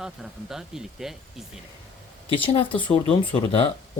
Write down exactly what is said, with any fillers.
sağ tarafında birlikte izleyelim. Geçen hafta sorduğum soruda